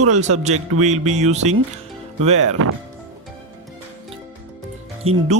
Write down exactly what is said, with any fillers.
plural subject we will be using where. In do